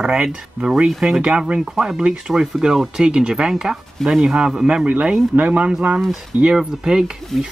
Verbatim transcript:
Red, The Reaping, The Gathering, quite a bleak story for good old Tig and Javenka. Then you have Memory Lane, No Man's Land, Year of the Pig, The